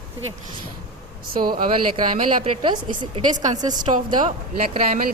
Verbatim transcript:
ठीक है. So our lacrimal apparatus is it is consist of the lacrimal